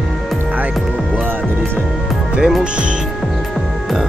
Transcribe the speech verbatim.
Ay, qué guaderiza. Vemos. Ah.